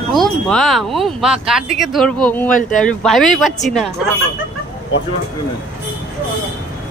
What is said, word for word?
ও মা ও মা কার দিকে ধরবো মোবাইলটা আমি ভাবেই পাচ্ছি না।